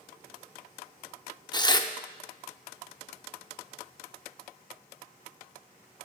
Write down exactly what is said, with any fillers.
(no speech)